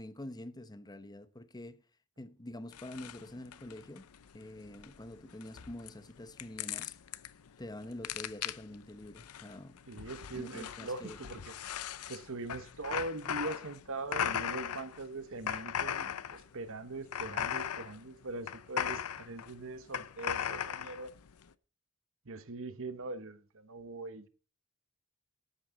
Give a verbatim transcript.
inconscientes en realidad, porque eh, digamos para nosotros en el colegio, eh, cuando tú tenías como esa citación y demás, te daban el otro día totalmente libre. O sea, sí, es, no es, es lógico, que... porque estuvimos todo el día sentados en las bancas de cemento, esperando y esperando y esperando, y fuera así todo el estrés de sorteo, yo sí dije, no, yo, yo no voy.